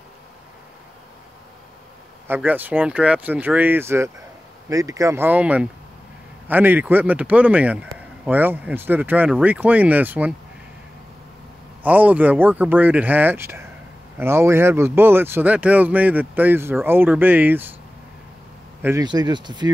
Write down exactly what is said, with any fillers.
I've got swarm traps in trees that need to come home, and I need equipment to put them in. Well, instead of trying to requeen this one, all of the worker brood had hatched, and all we had was bullets, so that tells me that these are older bees. As you can see, just a few